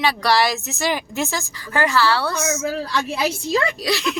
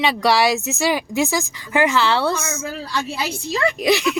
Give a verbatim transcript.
na guys, this is this is her house. Well, I see you.